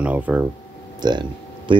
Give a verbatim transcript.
over, then leave